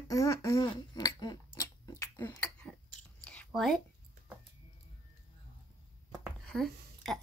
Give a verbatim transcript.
What? Huh?